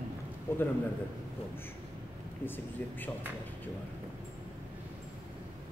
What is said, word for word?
O dönemlerde doğmuş. bin sekiz yüz yetmiş altılar civarında.